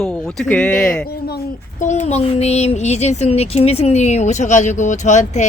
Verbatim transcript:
어떻게? 꽁멍, 꽁멍님, 이진숙님, 김미숙님이 오셔가지고 저한테